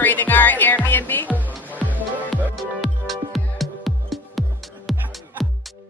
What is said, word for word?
Rating our Airbnb.